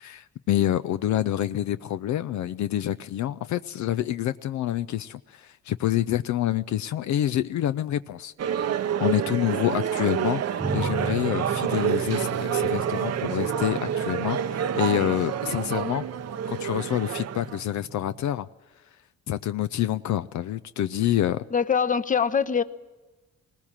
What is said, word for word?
Mais euh, au-delà de régler des problèmes, euh, il est déjà client. En fait, j'avais exactement la même question. J'ai posé exactement la même question et j'ai eu la même réponse. On est tout nouveau actuellement et j'aimerais euh, fidéliser ces, ces restaurants pour rester actuellement. Et euh, sincèrement, quand tu reçois le feedback de ces restaurateurs, ça te motive encore. T'as vu? Tu te dis, euh, D'accord, donc il y a- en fait les